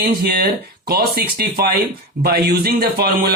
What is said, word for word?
here cos sixty-five by using the formula